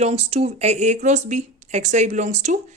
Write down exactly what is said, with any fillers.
belongs to A, A cross B, xy belongs to